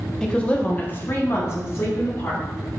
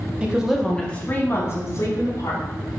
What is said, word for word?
he could live on it three months and sleep in the park.